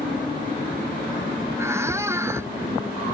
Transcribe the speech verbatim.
(no speech)